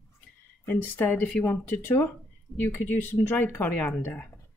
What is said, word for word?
Instead, if you wanted to, you could use some dried coriander.